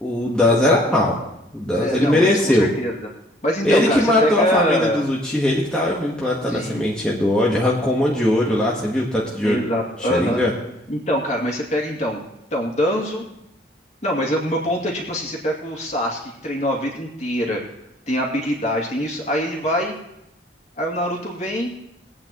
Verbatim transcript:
O Daz era mal. O Daz, É, ele não, isso com mereceu. certeza. Mas então, Ele que cara, você matou a família dos pega. Uchiha, ele que tava plantando a Sim, sementinha do ódio, arrancou um monte de olho lá, você viu o tanto de olho exato. Aham. Sharingan? Então, cara, mas você pega então. Então, o Danzo. Não, mas o meu ponto é tipo assim: você pega o Sasuke, que treinou a vida inteira, tem habilidade, tem isso, aí ele vai, aí o Naruto vem.